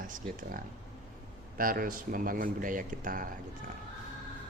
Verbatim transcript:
gitu kan. Kita harus membangun budaya kita gitu.